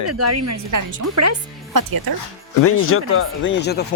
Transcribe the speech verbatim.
Do arrimeve rezultatin që unë pres, patjetër. Dhe një gjë të dhe një gjë të